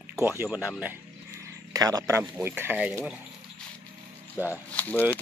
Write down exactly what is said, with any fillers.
cỏ vô một năm này khá là pram mùi khai giống đó và mưa